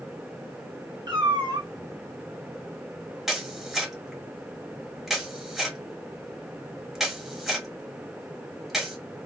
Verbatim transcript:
(no speech)